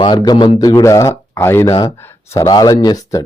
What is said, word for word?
మార్గమంతా కూడా ఆయన సరళం చేస్తాడు.